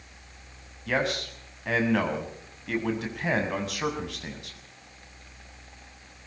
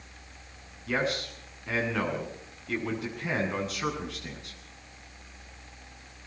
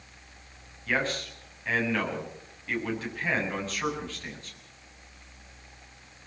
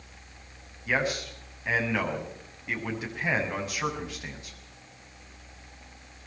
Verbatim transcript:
Yes and no. It would depend on circumstance.